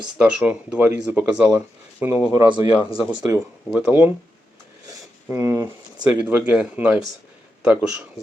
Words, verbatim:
Та, що два різи показала минулого разу, я загострив в еталон. Це від ви ге Knives. Також